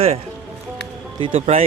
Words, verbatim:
Dito, Fry.